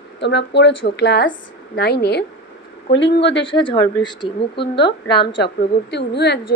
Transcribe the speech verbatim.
তোমরা পড়েছো ক্লাস নাইনে কলিঙ্গ দেশে ঝড় বৃষ্টি, মুকুন্দ রাম চক্রবর্তী, উনিও একজন